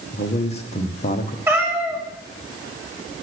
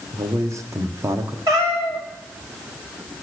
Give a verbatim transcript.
Always think particle.